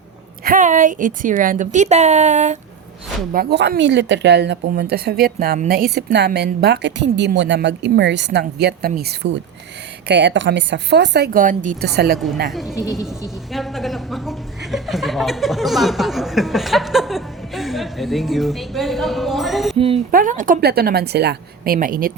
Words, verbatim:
Hi! It's your random tita! So, bago kami literal na pumunta sa Vietnam, naisip namin bakit hindi mo na mag-immerse ng Vietnamese food. Kaya eto kami sa Pho Saigon dito sa Laguna. Gano'n naganap mo? Hey, thank you. Hmm, parang kompleto naman sila. May mainit